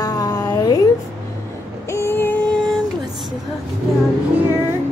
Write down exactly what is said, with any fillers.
Five. And let's look down here.